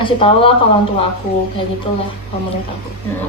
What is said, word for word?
kasih tahu lah ke orang tua aku kayak gitulah kalau menurut aku. Nah,